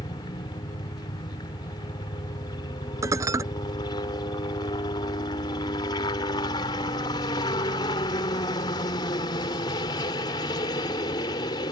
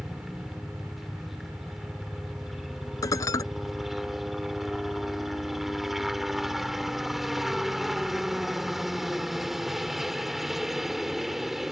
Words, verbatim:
(no speech)